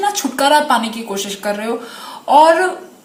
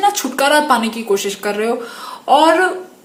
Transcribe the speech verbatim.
ना छुटकारा पाने की कोशिश कर रहे हो और